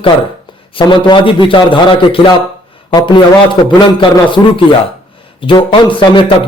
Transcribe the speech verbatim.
कर सामंतवादी विचारधारा के खिलाफ अपनी आवाज को बुलंद करना शुरू किया, जो अंत समय तक